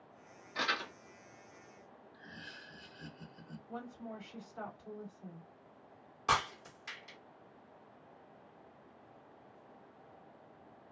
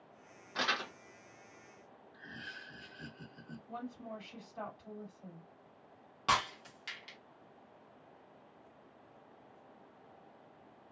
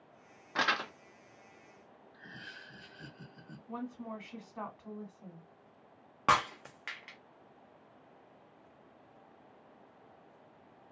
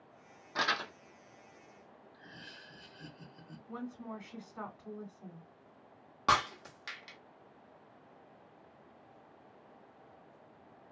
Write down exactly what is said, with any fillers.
Once more she stopped to listen.